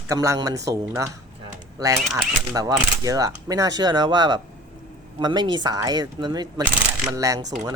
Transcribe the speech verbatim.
กำลังมันสูงเนาะแรงอัดมันแบบว่าเยอะอะไม่น่าเชื่อนะว่าแบบมันไม่มีสายมันไม่มันมันแรงสูง